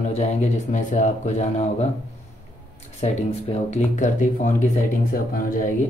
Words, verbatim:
हो जाएंगे, जिसमें से आपको जाना होगा सेटिंग्स पे और क्लिक करते ही फ़ोन की सेटिंग्स से ओपन हो जाएगी।